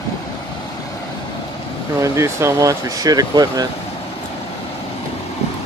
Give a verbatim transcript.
You only do so much with shit equipment.